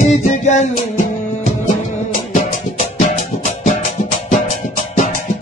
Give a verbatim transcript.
(no speech)